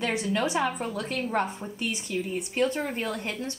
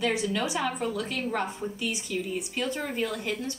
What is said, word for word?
There's no time for looking rough with these cuties. Peel to reveal a hidden